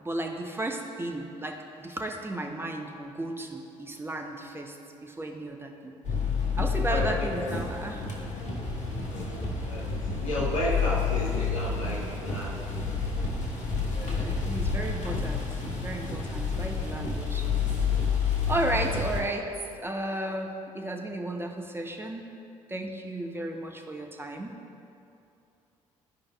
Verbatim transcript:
But like the first thing, like the first thing my mind will go to is land first before any other thing. I'll say by other things now. Your backup is become like land. It's very important. It's very important. Buy the land. All right, all right. Uh, it has been a wonderful session. Thank you very much for your time.